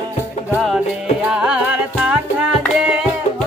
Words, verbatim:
ঘরে আর থাকা যে